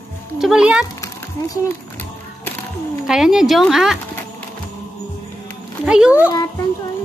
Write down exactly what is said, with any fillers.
Coba lihat. Nah, sini. Kayaknya jong, A. Ayo.